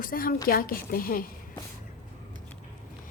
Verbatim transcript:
उसे हम क्या कहते हैं?